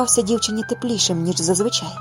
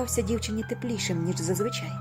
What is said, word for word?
здавався дівчині теплішим, ніж зазвичай.